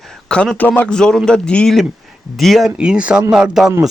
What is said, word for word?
kanıtlamak zorunda değilim diyen insanlardan mı